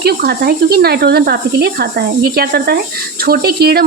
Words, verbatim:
क्यों खाता है? क्योंकि नाइट्रोजन प्राप्ति के लिए खाता है। ये क्या करता है? छोटे कीड़े